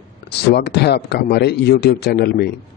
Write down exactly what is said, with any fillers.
स्वागत है आपका हमारे यूट्यूब चैनल में।